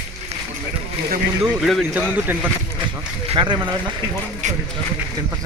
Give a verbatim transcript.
ఇంతకుముందు ఇంతకుముందు ten percent battery ఏమన్నా టెన్ పర్సెంట్